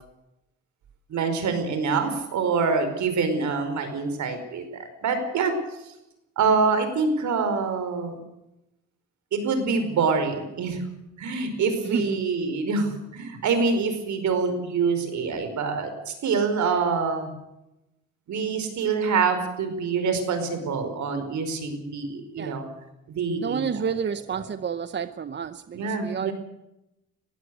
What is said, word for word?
mentioned enough or given uh, my insight with that. But yeah, uh, I think uh, it would be boring, you know, if we, you know, I mean, if we don't use A I. But still, uh, we still have to be responsible on using the, you Yeah. know, No the one is A I. really responsible aside from us because we Yeah, are